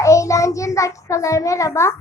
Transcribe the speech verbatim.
Eğlenceli dakikalar, merhaba.